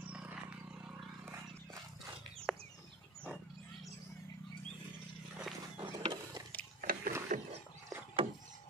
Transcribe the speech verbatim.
(no speech)